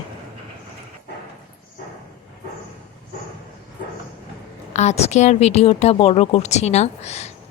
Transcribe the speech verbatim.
আজকে আর ভিডিওটা বড় করছি না,